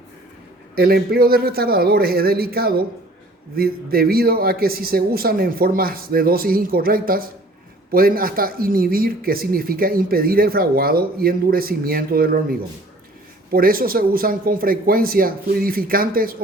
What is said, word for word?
El empleo de retardadores es delicado de, debido a que si se usan en formas de dosis incorrectas, pueden hasta inhibir, que significa impedir el fraguado y endurecimiento del hormigón. Por eso se usan con frecuencia fluidificantes